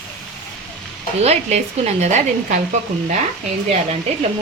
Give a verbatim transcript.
ఇదిగో ఇట్లా వేసుకున్నాం కదా, దీన్ని కలపకుండా ఏం చేయాలంటే ఇట్లా